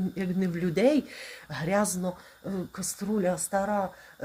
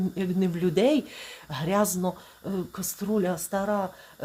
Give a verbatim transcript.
не в людей, грязно, каструля стара,